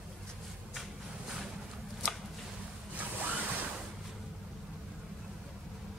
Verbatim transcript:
(no speech)